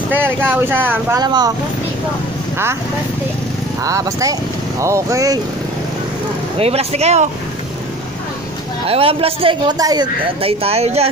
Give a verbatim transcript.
Sister, ikaw isa. Ano pangalan mo? Basti po. Ha? Basti. Ah, Basti. Okay. Okay, plastic kayo. Ay, walang plastic. Matay. Tayo tayo dyan.